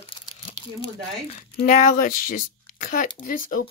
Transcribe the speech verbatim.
Now let's just cut this open.